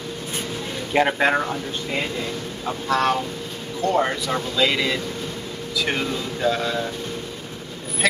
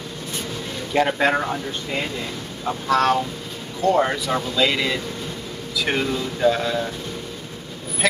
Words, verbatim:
get a better understanding of how cores are related to the